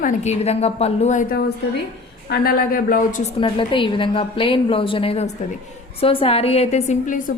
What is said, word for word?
మనకి ఈ విధంగా పళ్ళు అయితే వస్తుంది. అండ్ అలాగే బ్లౌజ్ చూసుకున్నట్లయితే ఈ విధంగా ప్లెయిన్ బ్లౌజ్ అనేది వస్తుంది. సో శారీ అయితే సింప్లీ